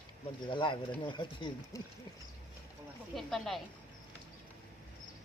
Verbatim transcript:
มันจะละลายไปแล้วเนาะทีมเผ็ดปานใด